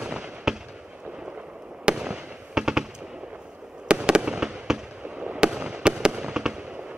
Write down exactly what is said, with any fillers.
(no speech)